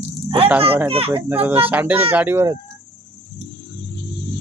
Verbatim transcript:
टांगवण्याचा प्रयत्न करतो. सांडेल गाडीवरच.